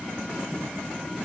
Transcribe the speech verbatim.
(no speech)